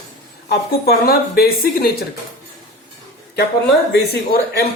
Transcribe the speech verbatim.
आपको पढ़ना basic nature का, क्या पढ़ना है? बेसिक। और